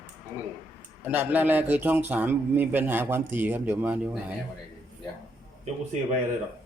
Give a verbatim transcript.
ของมึงอันดับแรกๆคือช่องสามมีปัญหาความถี่ครับเดี๋ยวมาเดี๋ยวหายเดี๋ยวกูซื้อไปเลยหรอ